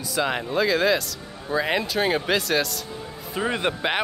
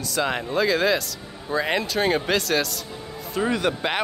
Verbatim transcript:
sign. Look at this. We're entering Abyssus through the Bat